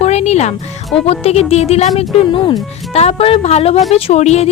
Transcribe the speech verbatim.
করে নিলাম, ওপর থেকে দিয়ে দিলাম একটু নুন, তারপরে ভালোভাবে ছড়িয়ে